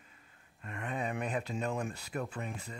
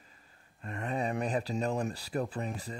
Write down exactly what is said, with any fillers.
Alright, I may have to no limit scope rings this.